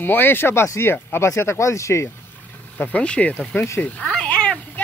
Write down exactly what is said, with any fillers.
Enche a bacia. A bacia tá quase cheia. Tá ficando cheia, tá ficando cheia. Ai, é.